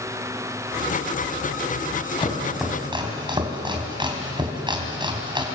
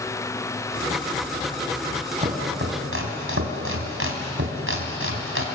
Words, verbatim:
(no speech)